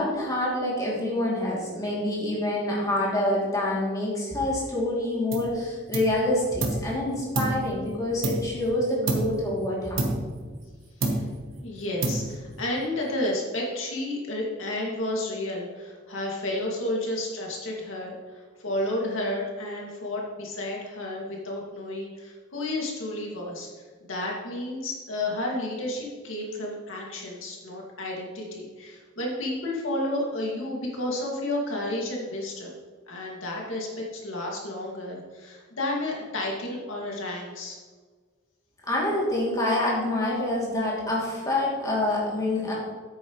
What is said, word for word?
Not hard like everyone else, maybe even harder than makes her story more realistic and inspiring because it shows the growth over time. Yes, and the respect she uh, earned was real. Her fellow soldiers trusted her, followed her, and fought beside her without knowing who he truly was. That means uh, her leadership came from actions, not identity. When people follow uh, you because of your courage and wisdom, and that respect lasts longer than a title or a ranks. Another thing I admire is that effort, uh, I mean, uh,